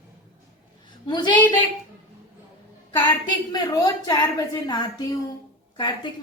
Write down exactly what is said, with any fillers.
मुझे ही देख, कार्तिक में रोज चार बजे नहाती हूँ, कार्तिक